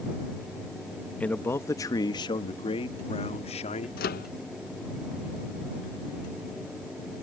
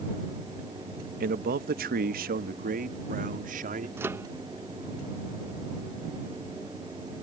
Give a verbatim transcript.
And above the tree shone the great, round, shining moon.